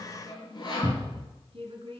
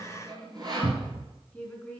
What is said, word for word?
You've agreed